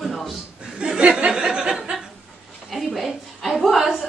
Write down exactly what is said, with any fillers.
Who knows? Anyway, I was